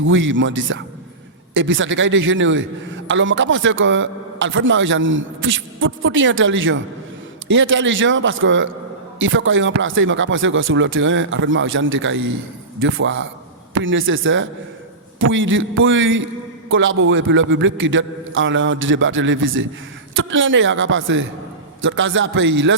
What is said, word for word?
Oui, il m'a dit ça. Et puis ça te caille dégénéré. Alors, je pense que Alfred Marie-Jeanne, il est intelligent. Il est intelligent parce que il faut qu'il remplace. Je pense que sur le terrain, Alfred Marie-Jeanne est deux fois plus nécessaire pour, pour collaborer avec le public qui est en débat télévisé. Toute l'année, il a passé. Vous avez un pays, les